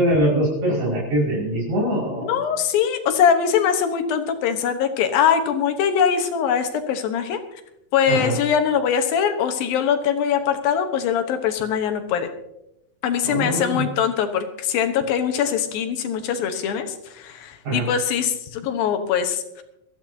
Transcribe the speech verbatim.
los dos personajes del mismo? No, O... sí, o sea, a mí se me hace muy tonto pensar de que, ay, como ella ya hizo a este personaje, pues yo Ajá. ya no lo voy a hacer, o si yo lo tengo ya apartado, pues ya la otra persona ya no puede. A mí se me hace muy Oh. tonto porque siento que hay muchas skins y muchas versiones, y Ajá. pues sí, es como pues